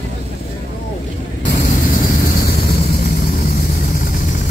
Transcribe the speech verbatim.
(no speech)